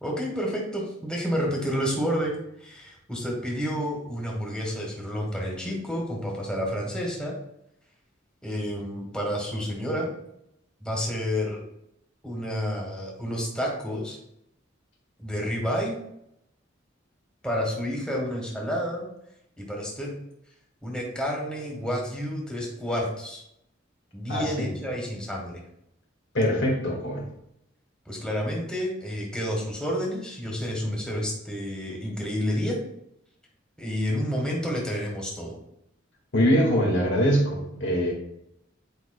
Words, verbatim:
Ok, perfecto. Déjeme repetirle su orden. Usted pidió una hamburguesa de cirlón para el chico con papas a la francesa. Em, para su señora va a ser una, unos tacos de ribeye. Para su hija una ensalada. Y para usted una carne Wagyu tres cuartos. Bien Así. hecha y sin sangre. Perfecto, joven. Pues claramente eh, quedo a sus órdenes. Yo seré su mesero este increíble día. Y en un momento le traeremos todo. Muy bien, joven, le agradezco. Eh,